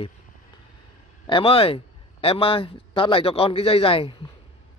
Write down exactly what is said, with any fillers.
Em ơi, em thắt lại cho con cái dây giày.